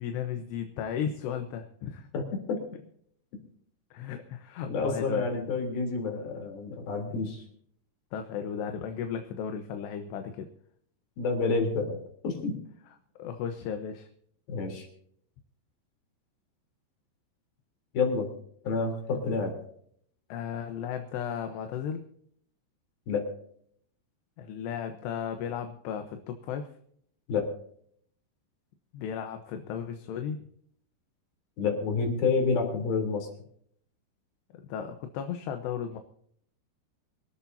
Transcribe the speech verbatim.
في نفس دي بتاع ايه السؤال ده؟ لا واحد اصلا يعني واحد. الدوري الانجليزي ما ما تعديش. طب حلو، ده هنبقى نجيب لك في دوري الفلاحين بعد كده. ده بلاش بقى. خش يا باشا. ماشي. يلا انا اخترت لاعب. آه اللاعب ده معتزل؟ لا. اللاعب ده بيلعب في التوب فايف؟ لا. بيلعب في الدوري السعودي؟ لا مهاجم تاني بيلعب في الدوري المصري. ده كنت هخش على الدوري المصري.